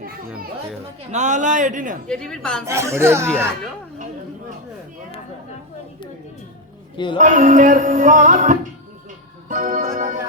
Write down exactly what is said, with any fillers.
না না এডি না এডিবির বানসা ওরে এডি কি হলো